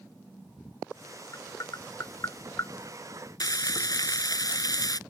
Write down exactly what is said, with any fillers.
(no speech)